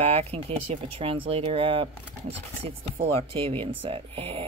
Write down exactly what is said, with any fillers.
back in case you have a translator app. As you can see, it's the full Octavian set. Yeah.